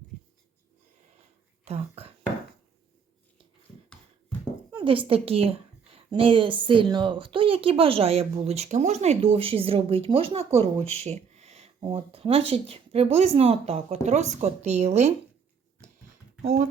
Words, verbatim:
Так. Ну, десь такі не сильно, хто які бажає булочки. Можна і довші зробити, можна коротші. От, значить, приблизно отак от розкотили. От.